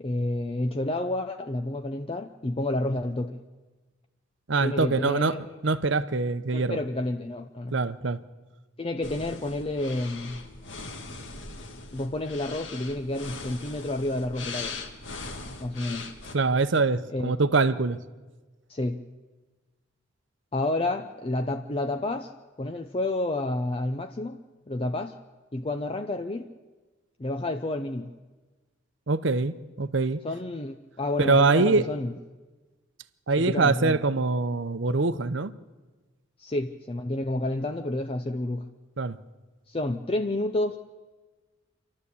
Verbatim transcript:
Eh, echo el agua, la pongo a calentar y pongo el arroz al toque. Ah, el Tiene que toque, no, no, tener, no esperás que, que no hierva. espero que caliente, no, no, no. Claro, claro. Tiene que tener, ponerle, mm, vos pones el arroz y te tiene que quedar un centímetro arriba del arroz del agua, más o menos. Claro, eso es como Eh, tu cálculo. sí. Ahora la, tap- la tapás, pones el fuego a- al máximo, lo tapás y cuando arranca a hervir, le bajás el fuego al mínimo. Ok, ok. Son, ah bueno, Pero técnicamente ahí, son, ahí deja de disculpame, ser no, como burbujas, ¿no? sí, se mantiene como calentando, pero deja de hacer burbuja. Claro. Son tres minutos